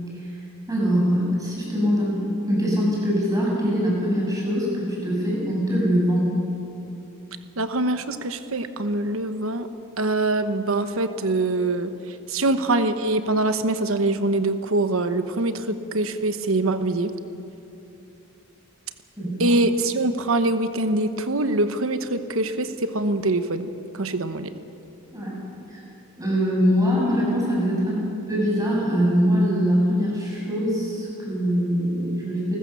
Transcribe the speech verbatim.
Alors, heu, si je te demande un une question un petit peu bizarre, quelle est la première chose que tu te fais en te levant? La première chose que je fais en me levant, heu, ben, en fait, heu, si on prend les pendant la semaine, c'est-à-dire les journées de cours, heu, le premier truc que je fais, c'est m'habiller D'accord. et si on prend les week-ends et tout, le premier truc que je fais, c'est prendre mon téléphone quand je suis dans mon lit. Ouais. Heu, moi, ma réponse, elle va être un peu bizarre. Heu, moi, la première chose que je fais